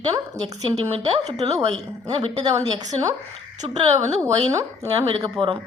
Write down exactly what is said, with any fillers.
X centimetre சுற்றளவு Y. விட்டதை வந்து எக்ஸ்னும் சுற்றளவு வந்து ஒய்னும் நாம் எடுக்க போகிறோம்.